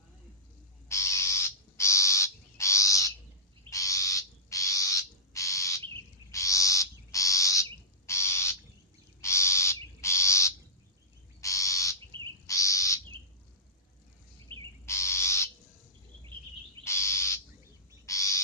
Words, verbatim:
(no speech)